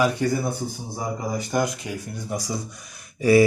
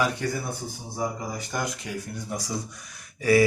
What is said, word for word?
Herkese nasılsınız arkadaşlar? Keyfiniz nasıl? Ee,